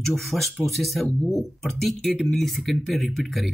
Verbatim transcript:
जो first process है वो प्रत्येक एट मिली सेकेंड पे रिपीट करेगा।